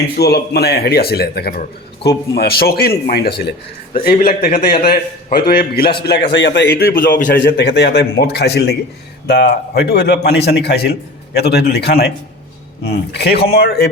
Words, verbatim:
মাইণ্ডটো অলপ মানে হেৰি আছিলে তেখেতৰ, খুব চৌকিন মাইণ্ড আছিলে। এইবিলাক তেখেতে ইয়াতে হয়তো এই গিলাচবিলাক আছে ইয়াতে এইটোৱে বুজাব বিচাৰিছে তেখেতে ইয়াতে মদ খাইছিল নেকি, দা হয়তো এইবিলাক পানী চানী খাইছিল, ইয়াতো সেইটো লিখা নাই। সেই সময়ৰ এই